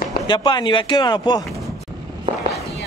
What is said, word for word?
எப்பா நீ வைக்கவே வேணாம் போ.